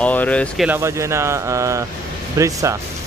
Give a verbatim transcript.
और इसके अलावा जो है ना ब्रिस्सा